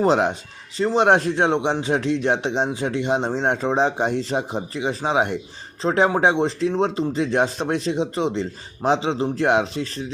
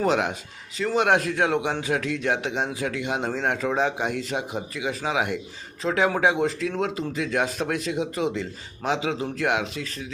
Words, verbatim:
शिवराश सिंह राशीच्या लोकांसाठी जातकांसाठी हा नवीन आठवडा काहीसा खर्चिक असणार आहे. छोट्या मोठ्या गोष्टींवर तुमचे जास्त पैसे खर्च होतील, मात्र तुमची आर्थिक स्थिती